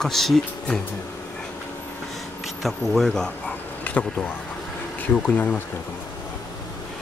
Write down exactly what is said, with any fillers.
昔、えー、来た覚えが来たことは記憶にありますけれども、